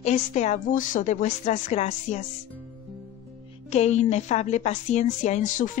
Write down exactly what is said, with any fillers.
este abuso de vuestras gracias. Qué inefable paciencia en sufrir